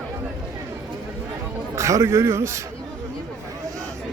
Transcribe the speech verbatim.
Karı görüyorsunuz.